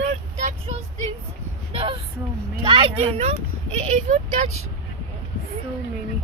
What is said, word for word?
Don't touch those things. No. So many. Guys, you know, if you touch so many.